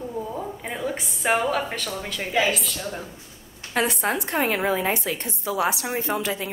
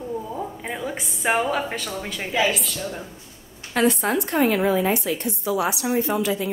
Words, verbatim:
cool. And it looks so official. Let me show you guys. Yeah, you should show them. And the sun's coming in really nicely because the last time we filmed, I think